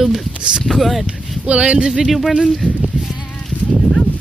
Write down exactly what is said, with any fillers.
Subscribe. Will I end the video, Brennan?